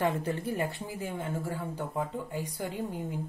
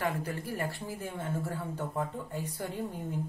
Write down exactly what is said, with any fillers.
కష్టాలు తొలగి లక్ష్మీదేవి అనుగ్రహంతో పాటు ఐశ్వర్యం మీ